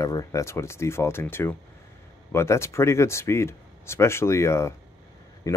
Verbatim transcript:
whatever. That's what it's defaulting to. But that's pretty good speed, especially, uh, you know,